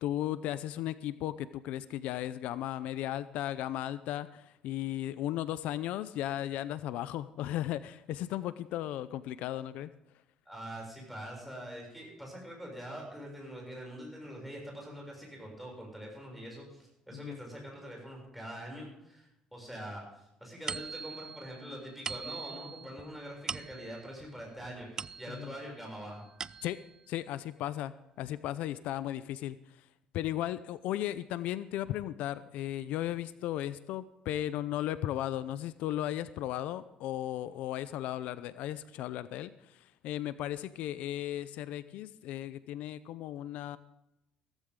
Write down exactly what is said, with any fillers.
tú te haces un equipo que tú crees que ya es gama media alta, gama alta, y uno o dos años ya, ya andas abajo. Eso está un poquito complicado, ¿no crees? Ah, sí pasa, es que pasa creo que ya en el, tecnología, en el mundo de tecnología ya está pasando casi que con todo, con teléfonos y eso, eso que están sacando teléfonos cada año, o sea, básicamente tú te compras, por ejemplo, lo típico, no, vamos a comprarnos una gráfica calidad-precio para este año, y el otro año gama baja. Sí, sí, así pasa, así pasa y está muy difícil. Pero igual, o- oye, y también te iba a preguntar, eh, yo había visto esto, pero no lo he probado. No sé si tú lo hayas probado o, o hayas hablado hablar de, hayas escuchado hablar de él. Eh, me parece que es R X, eh, que tiene como una